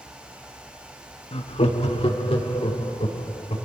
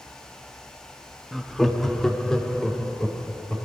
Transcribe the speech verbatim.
(no speech)